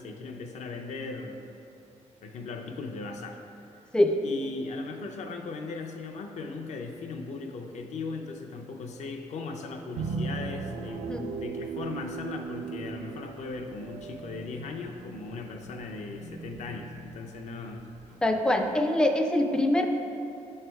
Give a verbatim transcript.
se quiere empezar a vender, por ejemplo, artículos de bazar. Sí. Y a lo mejor yo arranco a vender así nomás, pero nunca defino un público objetivo, entonces tampoco sé cómo hacer las publicidades, de, de qué forma hacerlas, porque a lo mejor las puede ver como un chico de diez años, como una persona de setenta años, entonces no... Tal cual, es, le, es el primer